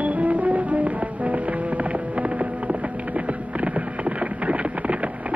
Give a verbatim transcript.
(no speech)